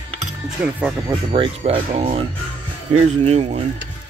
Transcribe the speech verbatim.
I'm just gonna fucking put the brakes back on. Here's a new one.